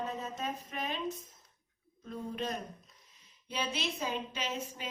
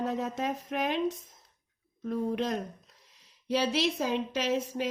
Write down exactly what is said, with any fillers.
माना जाता है फ्रेंड्स प्लूरल। यदि सेंटेंस में